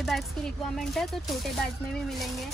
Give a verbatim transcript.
Bags की requirement है तो छोटे बैग्स में भी मिलेंगे।